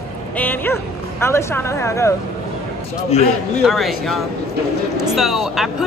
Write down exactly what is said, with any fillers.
And yeah, I'll let y'all know how it goes. Yeah. All right, y'all. So I put